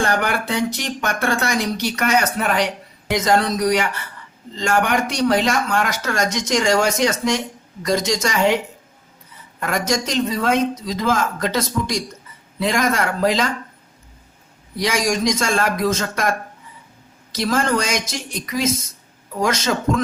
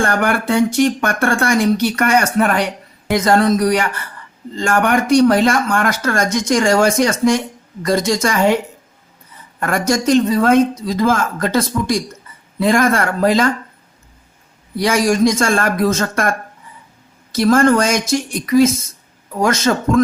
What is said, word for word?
लाभार्थ्यांची पात्रता नेमकी काय असणार आहे हे जाणून घेऊया। लाभार्थी महिला महाराष्ट्र राज्याचे रहिवासी असणे गरजेचे आहे। राज्यातील विवाहित, विधवा, घटस्फोटित, निराधार महिला या योजनेचा लाभ घेऊ शकतात। किमान वयाची एकवीस वर्ष पूर्ण